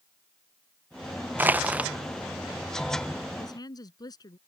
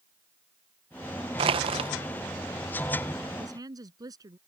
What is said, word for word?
His hands is blistered.